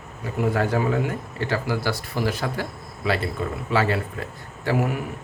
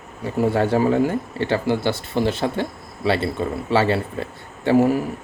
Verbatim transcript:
কোনো জায়জামেলা নেই, এটা আপনার জাস্ট ফোনের সাথে প্লাগ ইন করবেন, প্লাগ অ্যান্ড প্লে। তেমন